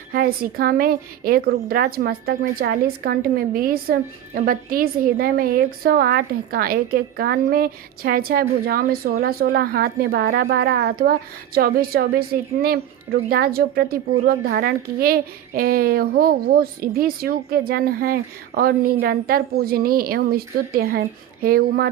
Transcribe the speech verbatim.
है। शिखा में एक रुद्राक्ष, मस्तक में चालीस, कंठ में बीस बत्तीस, हृदय में एक सौ आठ, का एक एक कान में छः छः, भुजाओं में सोलह सोलह, हाथ में बारह बारह अथवा चौबीस चौबीस इतने रुद्राक्ष जो प्रतिपूर्वक धारण किए हो वो भी शिव के जन हैं और निरंतर पूजनीय एवं स्तुत्य हैं। हे उमा